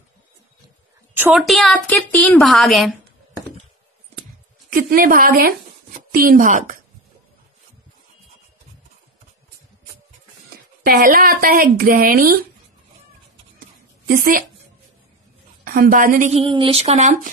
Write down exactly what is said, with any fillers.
छोटी आंत के तीन भाग हैं। कितने भाग हैं? तीन भाग। पहला आता है ग्रहणी, जिसे हम बाद में देखेंगे इंग्लिश का नाम।